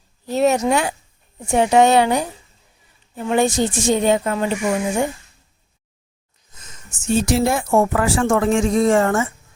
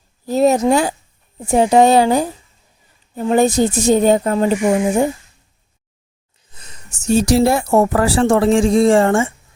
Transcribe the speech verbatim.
ഈ വരുന്ന ചേട്ടായാണ് നമ്മൾ ഈ ഷീറ്റ് ശരിയാക്കാൻ വേണ്ടി പോകുന്നത്. സീറ്റിൻ്റെ ഓപ്പറേഷൻ തുടങ്ങിയിരിക്കുകയാണ്.